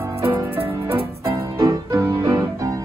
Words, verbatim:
(no speech)